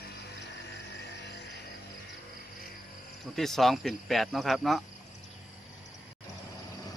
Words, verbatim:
ตัวที่สองเป็นแปดเนาะครับเนาะ